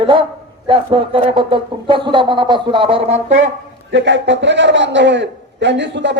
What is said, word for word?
त्या सहकार्याबद्दल तुमचा सुद्धा मनापासून आभार मानतो. जे काही पत्रकार बांधव आहेत त्यांनी सुद्धा